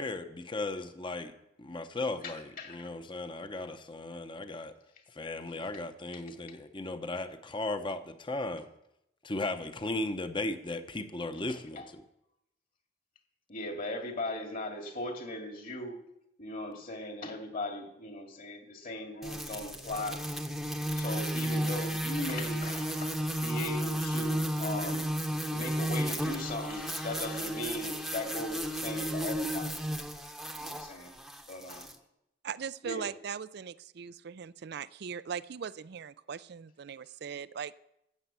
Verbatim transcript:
because like myself, like, you know what I'm saying, I got a son, I got family, I got things that, you know, but I had to carve out the time to have a clean debate that people are listening to. Yeah, but everybody's not as fortunate as you, you know what I'm saying, and everybody, you know what I'm saying, the same rules don't apply. So even though you may be able to um, make a way through something, that doesn't mean that goes the same for everybody. I just feel yeah. like that was an excuse for him to not hear. Like, he wasn't hearing questions when they were said. Like,